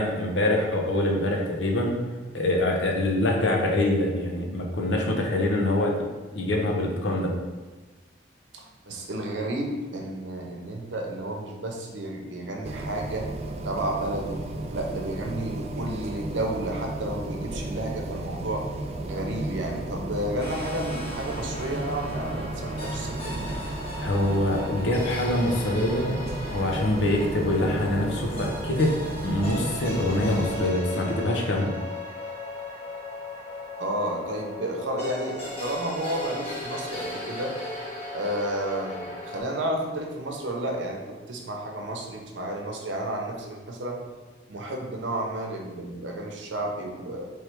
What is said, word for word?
امبارح او اول امبارح تقريبا اللهجه عراقيه، يعني ما كناش متخيلين ان هو يجيبها بالاتقان ده. بس الغريب ان ان انت ان هو مش بس بي- بيغني حاجه تبع بلده، لا ده بيغني لكل الدوله حتى لو ما بيجيبش اللهجه في الموضوع. غريب يعني. طب غنى حاجه حاجه مصريه نعرف يعني سنة نفس هو جاب حاجه مصريه، هو عشان بيكتب ويلحن نفسه فكتب نص الاغنيه مصريه بس ما كتبهاش كامله. اه طيب خلاص يعني طالما هو بقى ليك في مصر قد كده، آه خلينا نعرف انت ليك في مصر ولا لا. يعني انت بتسمع حاجه مصري، بتسمع اغاني مصري؟ يعني انا عن نفسي مثلا محب نوعا ما لل- للاغاني الشعبي